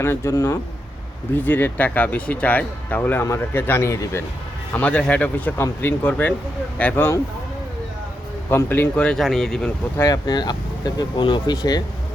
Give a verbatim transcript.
এর জন্য ভিজিটের টাকা বেশি চায় তাহলে আমাদেরকে জানিয়ে দিবেন। আমাদের হেড অফিসে কমপ্লেন করবেন এবং কমপ্লেন করে জানিয়ে দিবেন কোথায় আপনার আপনাকে কোন অফিসে